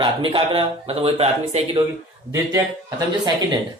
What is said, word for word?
प्राथमिक आंकड़ा मतलब वही प्राथमिक सेकंड होगी, द्वितीयक मतलब जो सेकंड हैंड